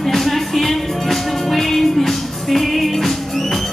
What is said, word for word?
And I can't get the wind in the face.